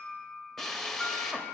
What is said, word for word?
(no speech)